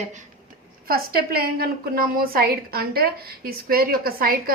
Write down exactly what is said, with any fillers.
first స్టెప్లో ఏం కనుక్కున్నాము, side అంటే ఈ స్క్వేర్ యొక్క సైడ్